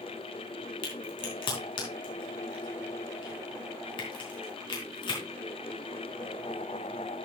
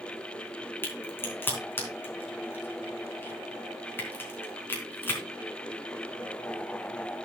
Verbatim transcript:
(no speech)